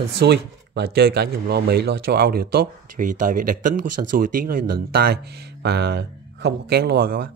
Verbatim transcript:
xui và chơi cả dòng loa Mỹ, loa châu Âu đều tốt, vì tại vì đặc tính của Sansui tiếng nó nịnh tai và không có kén loa các bác.